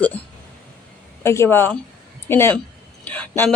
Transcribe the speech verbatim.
ஓகேவா? என்ன நம்ம